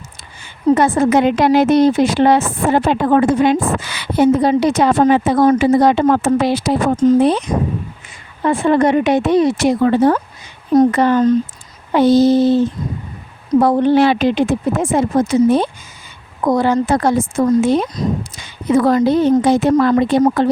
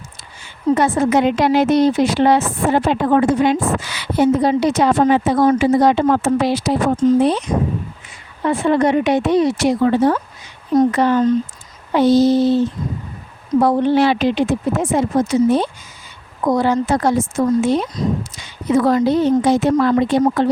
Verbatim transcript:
ఇంకా అసలు గరిటె అనేది ఫిష్లో అస్సలు పెట్టకూడదు ఫ్రెండ్స్, ఎందుకంటే చేప మెత్తగా ఉంటుంది కాబట్టి మొత్తం పేస్ట్ అయిపోతుంది. అసలు గరిటె అయితే యూజ్ చేయకూడదు. ఇంకా ఈ బౌల్ని అటు ఇటు తిప్పితే సరిపోతుంది, కూర అంతా కలుస్తుంది. ఇదిగోండి ఇంకైతే మామిడికాయ ముక్కలు